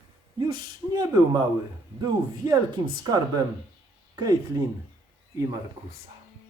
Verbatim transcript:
Już nie był mały, był wielkim skarbem Caitlin i Markusa.